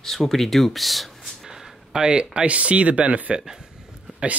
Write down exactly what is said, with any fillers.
swoopity doops. I, I see the benefit. I